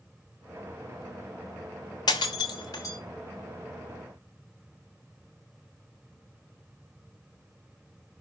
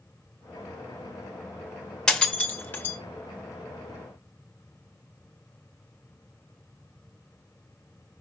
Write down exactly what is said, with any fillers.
(no speech)